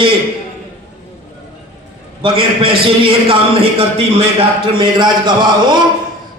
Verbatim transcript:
बगैर पैसे लिए काम नहीं करती। मैं डॉक्टर मेघराज गवाह हूं।